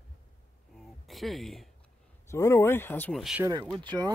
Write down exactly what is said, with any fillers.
Okay. So anyway, I just want to share that with y'all.